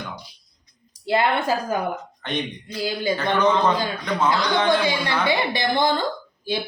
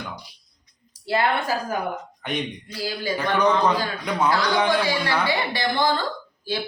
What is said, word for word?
యావ సక్సెస్ అవ్వాల అయ్యింది ఏం లేదు అంటే మామూలుగానే డెమోను